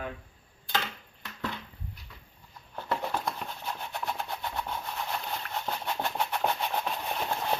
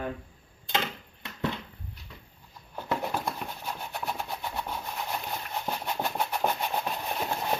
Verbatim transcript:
um,